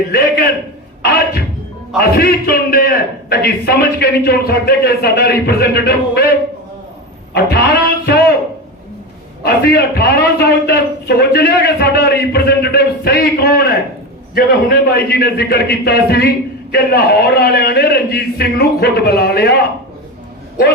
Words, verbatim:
लेकिन आज ਅਸੀਂ ਚੁਣਦੇ ਆ ਤਾਂ ਕਿ ਸਮਝ ਕੇ ਨਹੀਂ ਚੁਣ ਸਕਦੇ ਕਿ ਸਾਡਾ ਰਿਪਰੈਜ਼ੈਂਟੇਟਿਵ ਹੋਵੇ। अठारह सौ ਅਸੀਂ अठारह सौ तक सोच लिया कि ਸਾਡਾ ਰਿਪਰੈਜ਼ੈਂਟੇਟਿਵ ਸਹੀ ਕੌਣ ਹੈ। ਜਿਵੇਂ ਹੁਣੇ ਬਾਈ ਜੀ ਨੇ ਜ਼ਿਕਰ ਕੀਤਾ ਸੀ ਕਿ ਲਾਹੌਰ ਵਾਲਿਆਂ ਨੇ ਰਣਜੀਤ ਸਿੰਘ ਨੂੰ ਖੁਦ ਬੁਲਾ ਲਿਆ।